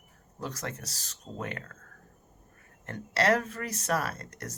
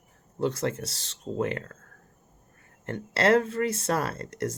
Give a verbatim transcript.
looks like a square, and every side is